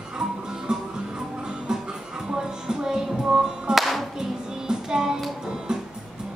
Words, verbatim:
Which way will go easy day?